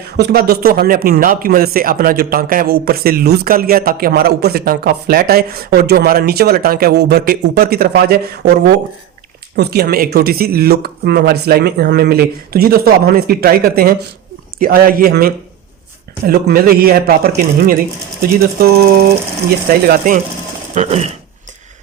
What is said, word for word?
उसके बाद दोस्तों हमने अपनी नाव की मदद से अपना जो टांका है वो ऊपर से लूज कर लिया ताकि हमारा ऊपर से टांका फ्लैट आए और जो हमारा नीचे वाला टांका है वो उभर के ऊपर की तरफ आ जाए और वो उसकी हमें एक छोटी सी लुक हमारी सिलाई में हमें मिले। तो जी दोस्तों अब हम इसकी ट्राई करते हैं कि आया ये हमें लुक मिल रही है प्रॉपर कि नहीं मिल रही। तो जी दोस्तों ये सिलाई लगाते हैं।